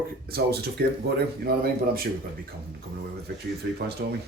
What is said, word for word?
It's always a tough game to go to, you know what I mean? But I'm sure we've got to be coming, coming away with victory and three points, don't we?